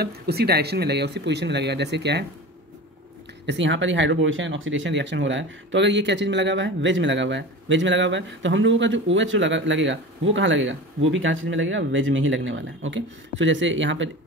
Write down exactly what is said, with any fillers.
उसी डायरेक्शन में लगेगा, उसी पोजीशन में लगेगा। जैसे क्या है, जैसे यहाँ पर ही हाइड्रोबोरेशन एंड ऑक्सीडेशन रिएक्शन हो रहा है, तो अगर ये क्या चीज़ में लगा हुआ है, वेज में लगा हुआ है, वेज में लगा हुआ है, तो हम लोगों का जो ओ एच जो लगा लगेगा वो कहाँ लगेगा, वो भी क्या चीज़ में लगेगा, वेज में ही लगने वाला है। ओके, सो जैसे यहाँ पर